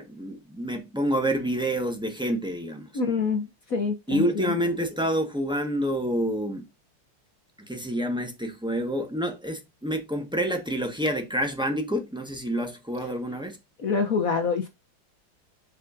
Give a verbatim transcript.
me pongo a ver videos de gente, digamos. Mm, sí. Y últimamente he estado jugando, ¿qué se llama este juego? No, es, me compré la trilogía de Crash Bandicoot, no sé si lo has jugado alguna vez. Lo he jugado y